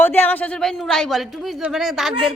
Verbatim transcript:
ওদের আমার শ্বশুর বাড়ি নুরাই বলে, তুমি মানে দাঁত বের